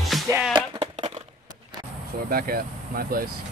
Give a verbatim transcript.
Stab. So we're back at my place.